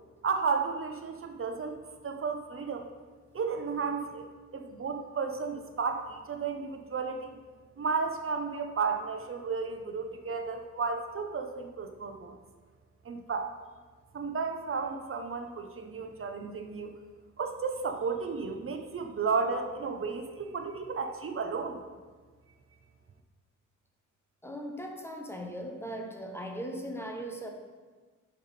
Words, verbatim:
A healthy relationship doesn't stifle freedom, it enhances it. If both persons respect each other's individuality, marriage can be a partnership where you grow together while still pursuing personal goals. In fact, sometimes having someone pushing you, challenging you, or just supporting you makes you broader in a ways you couldn't even achieve alone. Um, that sounds ideal, but uh, ideal scenarios are